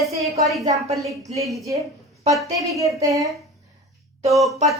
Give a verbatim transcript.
जैसे एक और एग्जाम्पल ले लीजिए, पत्ते भी गिरते हैं तो पत्ते